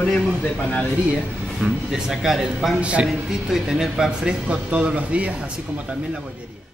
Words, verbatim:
Tenemos de panadería, ¿Mm? de sacar el pan calentito sí. y tener pan fresco todos los días, así como también la bollería.